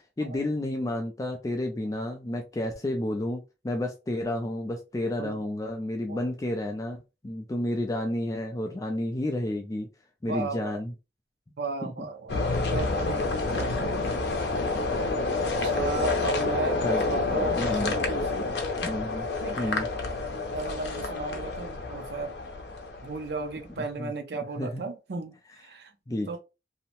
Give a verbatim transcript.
ये दिल नहीं मानता तेरे बिना, मैं कैसे बोलूं, मैं बस तेरा हूँ, बस तेरा वाह रहूंगा, मेरी बन के रहना, तू मेरी रानी है और रानी ही रहेगी, मेरी वाह वाह जान। वाह वाह वाह। अच्छा, मैं हाँ। तेरे बारे में बताता हूँ हम्म। कि उसकी हम्म। एक हम्म। पहले लाइन तो सुनाऊंगा तो तुम शायद भूल जाओगे कि पहले मैंने क्या बोला था। तो ठीक।